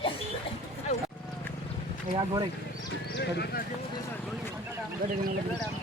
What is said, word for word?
goreng.